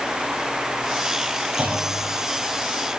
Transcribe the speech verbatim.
(no speech)